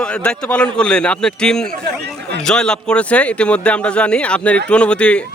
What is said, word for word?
দায়িত্ব পালন করলেন, আপনার টিম জয় লাভ করেছে ইতিমধ্যে আমরা জানি, আপনার একটু অনুভূতি